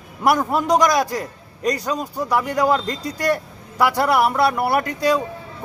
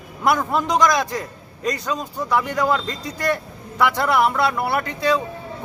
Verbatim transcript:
মানুষ অন্ধকারে আছে। এই সমস্ত দাবি দেওয়ার ভিত্তিতে তাছাড়া আমরা নলাটিতেও